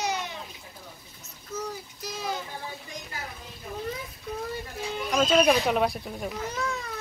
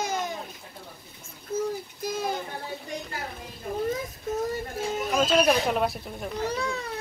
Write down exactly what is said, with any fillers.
আমরা চলে যাবো, চলো বাসায় চলে যাবো।